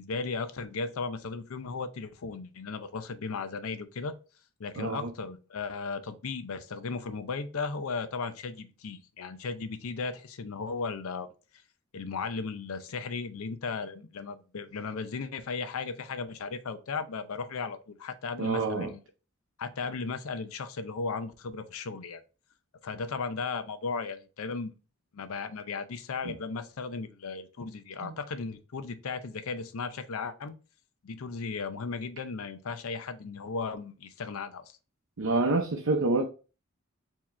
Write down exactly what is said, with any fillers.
بالنسبه لي اكتر جهاز طبعا بستخدمه فيهم هو التليفون، لان انا بتواصل بيه مع زمايلي وكده. لكن اه. اكتر آه تطبيق بستخدمه في الموبايل ده هو طبعا شات جي بي تي. يعني شات جي بي تي ده تحس ان هو ال- المعلم السحري اللي انت لما ب... لما بتزنق في اي حاجه، في حاجه مش عارفها وبتاع، ب... بروح ليه على طول، حتى قبل ما اسال اه. ال... حتى قبل ما اسال الشخص اللي هو عنده خبره في الشغل يعني. فده طبعا ده موضوع يعني تقريبا ما, ب... ما بيعديش ساعه غير لما استخدم ال- التولز دي. اعتقد ان التولز بتاعت الذكاء الاصطناعي بشكل عام دي تولز مهمه جدا، ما ينفعش اي حد ان هو يستغنى عنها اصلا. ما نفس الفكرة برضه.